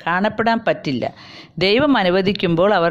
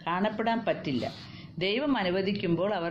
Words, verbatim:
കാണപ്പെടാൻ പറ്റില്ല. ദൈവം അനുവദിക്കുമ്പോൾ അവർ